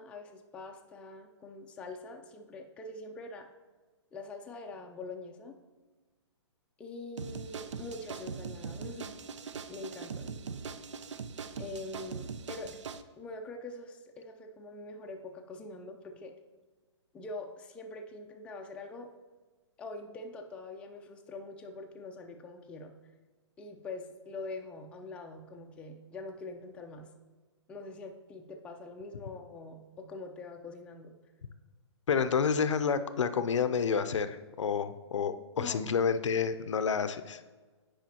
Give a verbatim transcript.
a veces pasta con salsa, siempre, casi siempre era, la salsa era boloñesa y muchas ensaladas, me encantan. Eh, pero bueno, creo que eso es, esa fue como mi mejor época cocinando, porque yo siempre que intentaba hacer algo, o intento todavía, me frustró mucho porque no sale como quiero. Y pues lo dejo a un lado, como que ya no quiero intentar más. No sé si a ti te pasa lo mismo o, o cómo te va cocinando. Pero entonces dejas la, la comida medio hacer o, o, o No, simplemente no la haces.